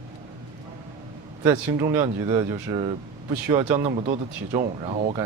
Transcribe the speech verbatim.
在轻重量级的，就是不需要降那么多的体重，然后我感